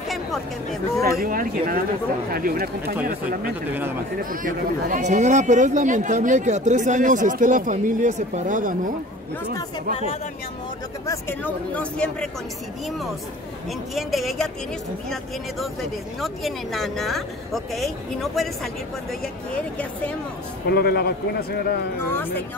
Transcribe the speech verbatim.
Porque me voy. Alguien, nada más salió una compañera solamente. Señora, pero es lamentable que a tres años esté la familia separada, ¿no? No está separada, mi amor. Lo que pasa es que no, no siempre coincidimos. Entiende, ella tiene su vida, tiene dos bebés, no tiene nana, ¿ok? Y no puede salir cuando ella quiere. ¿Qué hacemos? Con lo de la vacuna, señora. No, señor.